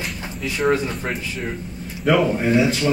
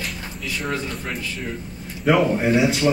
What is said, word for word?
He sure isn't afraid to shoot. No, and that's what